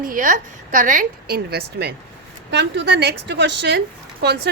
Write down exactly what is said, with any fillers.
here current investment. Come to the next question.